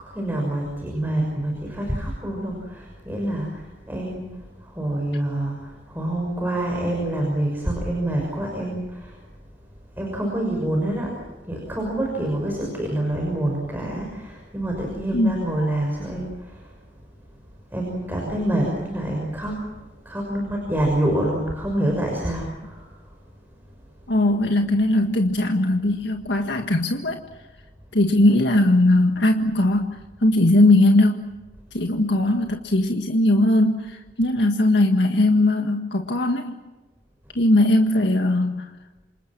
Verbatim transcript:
khi nào mà chị mệt mà chị phát khóc luôn đâu, nghĩa là em hồi uh, hồi hôm qua em làm việc xong em mệt quá, em em không có gì buồn hết á, không có bất kỳ một cái sự kiện nào là em buồn cả, nhưng mà tự nhiên em đang ngồi làm xong em em cảm thấy mệt, tức là em khóc khóc nước mắt giàn giụa luôn, không hiểu tại sao. Ồ, vậy là cái này là tình trạng bị quá tải cảm xúc ấy. Thì chị nghĩ là ai cũng có, không chỉ riêng mình em đâu, chị cũng có, và thậm chí chị sẽ nhiều hơn. Nhất là sau này mà em có con ấy, khi mà em phải